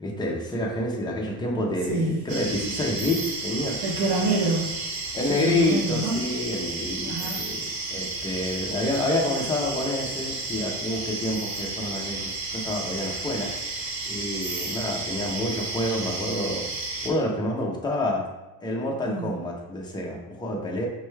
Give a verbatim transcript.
¿Viste? El Sega Genesis de aquellos tiempos de, sí. creo de dieciséis bits tenía. El que era negro. El negrito, sí, el negrito. Este, había, había comenzado con ese, sí, en este tiempo que fueron aquellos. Yo estaba todavía en la escuela. Y nada, tenía muchos juegos, me acuerdo. Uno de los que más me gustaba, el Mortal Kombat de Sega, un juego de pelea.